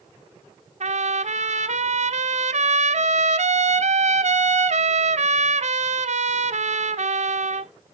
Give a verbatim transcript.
(no speech)